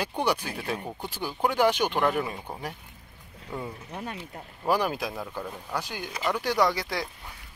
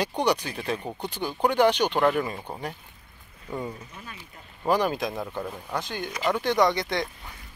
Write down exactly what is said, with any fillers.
根っこがついててこうくっつく、これで足を取られるのよ、こうね。うん、罠みたい。罠みたいになるからね、足ある程度上げて